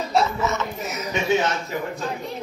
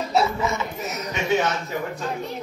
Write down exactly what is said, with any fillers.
आज शेवटचा